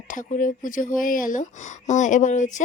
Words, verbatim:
ঠাকুরের পুজো হয়ে গেল, এবার হচ্ছে